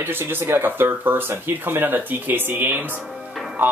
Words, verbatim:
interesting just to get like a third person. He'd come in on the D K C games.